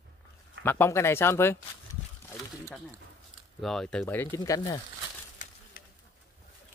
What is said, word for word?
Mặt bông cây này sao anh Phương? bảy đến chín cánh nè. Rồi từ bảy đến chín cánh ha.